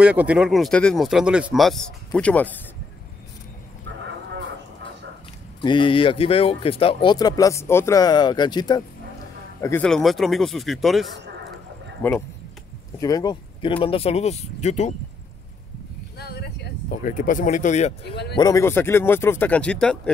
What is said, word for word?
Voy a continuar con ustedes mostrándoles más, mucho más. Y aquí veo que está otra plaza, otra canchita. Aquí se los muestro, amigos suscriptores. Bueno, aquí vengo. ¿Quieren mandar saludos? YouTube. No, gracias. Ok, que pasen bonito día. Igualmente. Bueno, amigos, aquí les muestro esta canchita.